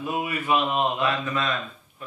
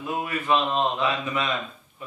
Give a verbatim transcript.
Louis Van Gaal, I'm the man.